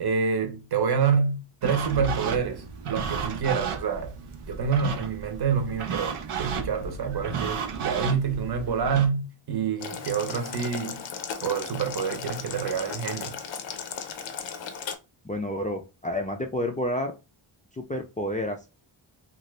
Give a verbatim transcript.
eh, te voy a dar tres superpoderes, los que tú quieras, o sea, yo tengo en, en mi mente los míos, pero quiero escucharte, o sea, cuáles quieres. Ya dijiste que uno es volar y que otro así, o el superpoder quieres que te regale el genio. Bueno, bro, además de poder volar, superpoderes.